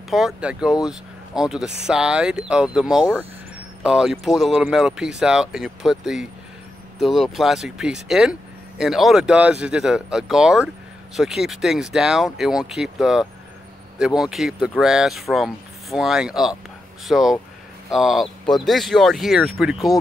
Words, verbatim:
part that goes onto the side of the mower. Uh, you pull the little metal piece out and you put the the little plastic piece in, and all it does is just a, a guard, so it keeps things down. It won't keep the it won't keep the grass from flying up. So, uh, but this yard here is pretty cool.